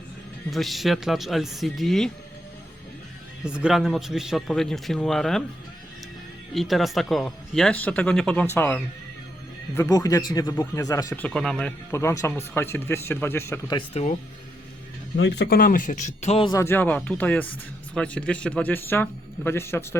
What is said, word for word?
wyświetlacz L C D z granym oczywiście odpowiednim firmware'em. I teraz tak o, ja jeszcze tego nie podłączałem. Wybuchnie czy nie wybuchnie, zaraz się przekonamy. Podłączam mu, słuchajcie, dwieście dwadzieścia tutaj z tyłu. No i przekonamy się, czy to zadziała. Tutaj jest, słuchajcie, dwieście dwadzieścia, dwadzieścia cztery.